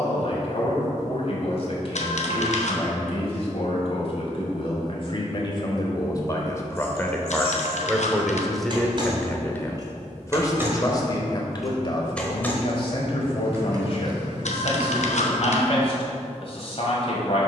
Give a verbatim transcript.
Like our reporting was that Cambridge did his oracles with goodwill and freed many from their woes by his prophetic art, wherefore they visited and tended him. First, they trusted him to a dove, whom he has sent her forth from his ship. Sense manifest a society of right